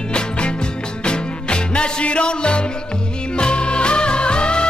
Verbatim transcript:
Now she don't love me anymore.